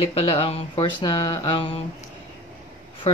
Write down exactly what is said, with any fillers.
pala ang force na ang